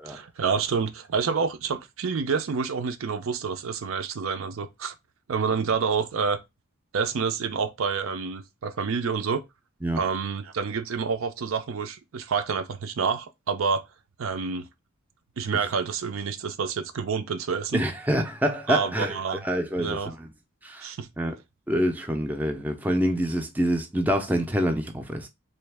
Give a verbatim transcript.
Ja. Ja, stimmt. Ja, ich habe auch, ich habe viel gegessen, wo ich auch nicht genau wusste, was esse, um ehrlich zu sein. Also, wenn man dann gerade auch äh, essen ist, eben auch bei, ähm, bei Familie und so, Ja. ähm, dann gibt's eben auch oft so Sachen, wo ich, ich frage dann einfach nicht nach, aber ähm, ich merke halt, dass irgendwie nichts ist, was ich jetzt gewohnt bin zu essen. Aber Ja, ich weiß, was du ja, meinst. Ja, das ist schon geil. Vor allen Dingen dieses, dieses, du darfst deinen Teller nicht aufessen.